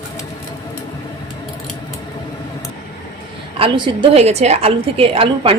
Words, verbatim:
আলু সিদ্ধ হয়ে গেছে, আলু থেকে আলুর পানি